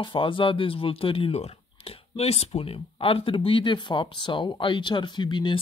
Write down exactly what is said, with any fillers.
faza dezvoltării lor. Noi spunem, ar trebui de fapt sau aici ar fi bine